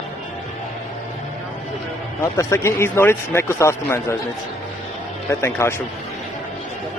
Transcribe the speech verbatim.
Տեսեք ինձ նորից մեկը սաստում են ձեզնից, հետ ենք հաշում։